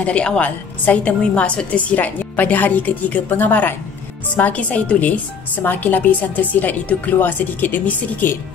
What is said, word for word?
Dari awal, saya temui maksud tersiratnya pada hari ketiga pengambaran. Semakin saya tulis, semakin lapisan tersirat itu keluar sedikit demi sedikit.